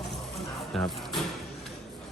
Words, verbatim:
นะครับ